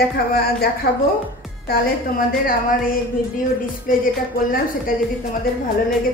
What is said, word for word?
দেখাবা দেখাবো। তাহলে তোমাদের আমার এই ভিডিও ডিসপ্লে যেটা করলাম সেটা যদি তোমাদের ভালো লেগে